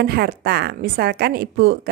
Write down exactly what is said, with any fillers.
harta. Misalkan ibu